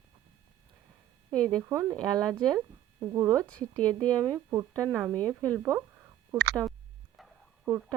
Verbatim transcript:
এই দেখুন এলাচের গুঁড়ো ছিটিয়ে দিয়ে আমি পুরটা নামিয়ে ফেলবো। পুরটা পুরটা